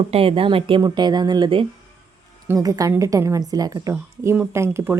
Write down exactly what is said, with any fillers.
മുട്ട ഏതാ മറ്റേ മുട്ട ഏതാന്നുള്ളത് നിങ്ങൾക്ക് കണ്ടിട്ട് തന്നെ മനസ്സിലാക്കട്ടോ. ഈ മുട്ട എനിക്ക് പൊളി